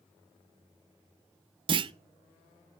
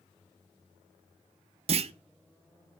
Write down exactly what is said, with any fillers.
(no speech)